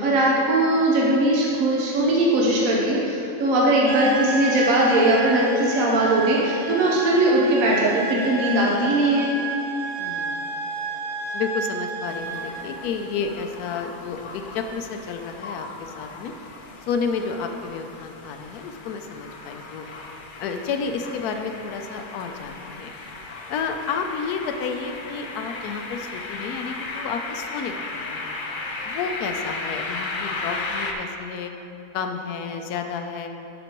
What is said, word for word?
रात को जब भी मैं सो सोने की कोशिश करती हूँ, तो अगर एक बार किसी ने जगा दिया या फिर हल्की सी आवाज़ होती है, तो मैं उस पे भी उठ के बैठ जाती हूँ, फिर तो नींद आती ही नहीं है। हुँ। बिल्कुल समझ पा रही हूँ देखिए कि ये ऐसा जो एक चक्र सा चल रहा है आपके साथ में, सोने में जो आपके व्यवधान आ रहे हैं, उसको मैं समझ पाई हूँ। अ, चलिए इसके बारे में थोड़ा-सा और जानते हैं। अ, आप ये बताइए कि आप जहाँ पर सोती हैं यानी कि जो आपके सोने का कमरा है, वो कैसा है? वहाँ की रोशनी कैसी है? कम है, ज़्यादा है?